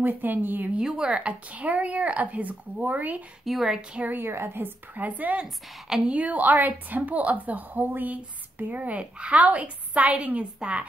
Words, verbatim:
within you. You are a carrier of his glory. You are a carrier of his presence, and you are a temple of the Holy Spirit. How exciting is that?